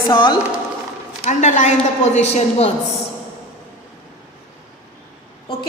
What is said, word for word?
Solve. Underline the position words. Okay.